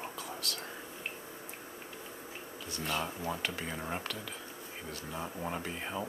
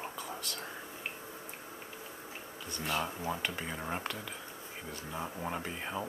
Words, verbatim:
A little closer. He does not want to be interrupted. He does not want to be helped.